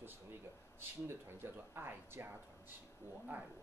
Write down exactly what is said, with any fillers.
就成立一个新的团，叫做爱家团契，我爱我